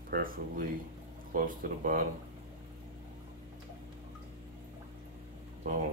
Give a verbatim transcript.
preferably close to the bottom. Boom.